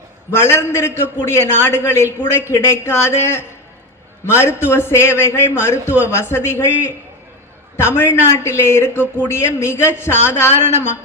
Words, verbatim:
வளர்ந்திருக்கக்கூடிய நாடுகளில் கூட கிடைக்காத மருத்துவ சேவைகள், மருத்துவ வசதிகள் தமிழ்நாட்டிலே இருக்கக்கூடிய மிக சாதாரண